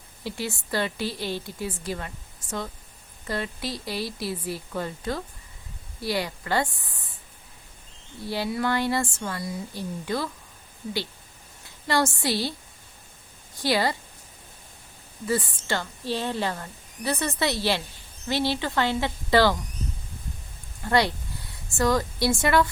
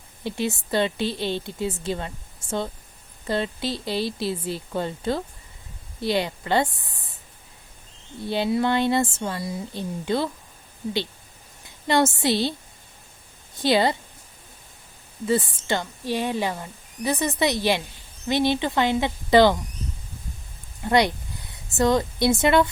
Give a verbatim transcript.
it is thirty-eight, it is given. So thirty-eight is equal to a plus n minus one into d. Now see here this term a eleven, this is the n. We need to find the term, right? So instead of